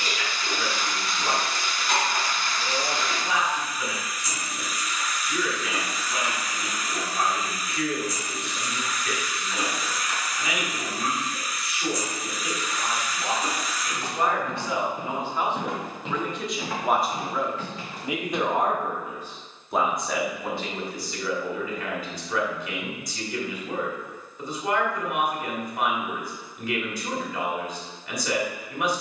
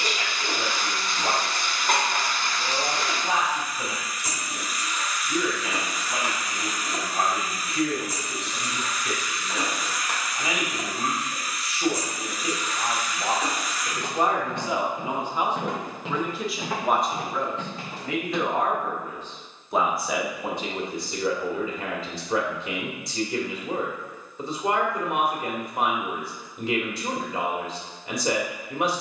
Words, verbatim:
Pressing right. The plastic clamp. Hurricane fighting by the Imperial six hundred fifty level. And anything to reach there is sure to be a bit hot water. The squire himself and all his household were in the kitchen watching the roast. Maybe there are burglars, Blount said, pointing with his cigarette holder to Harrington's threatened king, as he had given his word. But the squire put him off again with fine words, and gave him two hundred dollars, and said he must